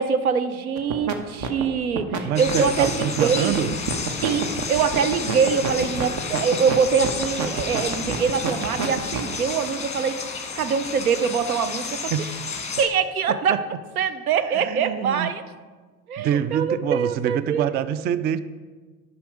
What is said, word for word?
assim, eu falei, gente, mas eu, eu até liguei. Sim, eu até liguei, eu falei, eu, eu botei assim, é, liguei na tomada e acendeu a luz, eu falei, cadê um C D pra eu botar uma música? Eu falei, quem é que anda com C D? Mas... Devia ter, você devia ter guardado os C D.